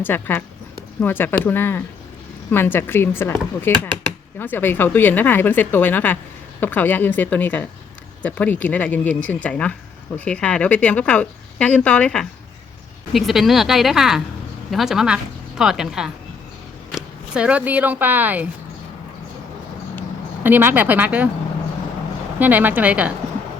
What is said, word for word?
จากผักนัวจากปลาทูน่ามันจากครีมสลัดโอเคค่ะเดี๋ยวเขาจะเอาไปเข้าตู้เย็นนะคะให้เพิ่นเซ็ตตัวไว้เนาะค่ะกับข้าวอย่างอื่นเซ็ตตัวนี้ก็จะพอดีกินได้แหละเย็นๆชื่นใจเนาะโอเคค่ะเดี๋ยวไปเตรียมกับข้าวอย่างอื่นต่อเลยค่ะนี่จะเป็นเนื้อไก่ด้วยค่ะเดี๋ยวเขาจะมาหมักทอดกันค่ะใส่รสดีลงไปอันนี้มักแบบไผ่มักเด้อเนี่ยไหนมักจังไรกะ